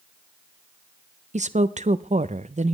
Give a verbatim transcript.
He spoke to a porter, then he